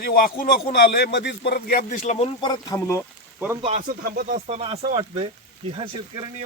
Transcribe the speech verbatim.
वाकून वाकून आलोय, मधीच परत गॅप दिसला म्हणून परत थांबलो. परंतु असं थांबत असताना असं वाटतंय की ह्या शेतकऱ्यांनी